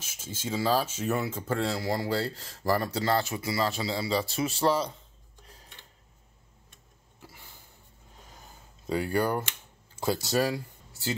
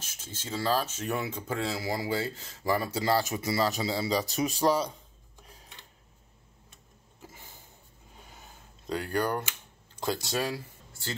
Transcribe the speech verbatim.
You see the notch? You only can put it in one way. Line up the notch with the notch on the M dot two slot. There you go. Clicks in.